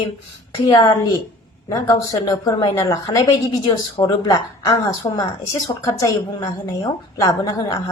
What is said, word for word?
clearly ना गावसोरनो फोरमायना लाखानाय बायदि भिडिअस हरोब्ला आंहा समा एसे सर्टकाट जायो बुंना होनायाव लाबोना होनो आंहा